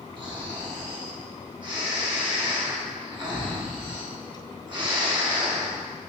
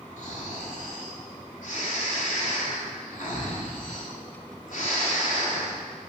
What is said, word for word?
(no speech)